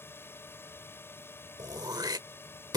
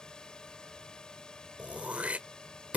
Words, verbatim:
(no speech)